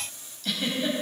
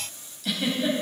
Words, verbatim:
(no speech)